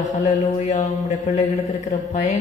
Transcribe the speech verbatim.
ஹல்லேலூயா. உம்முடைய பிள்ளைகளுக்கு இருக்கிற பயன்